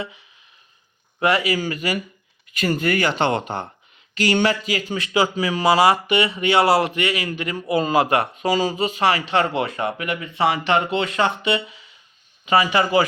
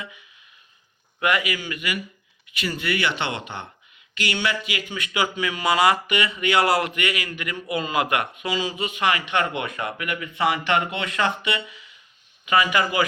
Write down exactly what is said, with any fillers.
və evimizin ikinci yataq otağı. Qiymət yetmiş dörd min manatdır. Real alıcıya indirim olunacaq. Sonuncu sanitar qoşaq. Belə bir sanitar qoşaqdır. Sanitar qoşaq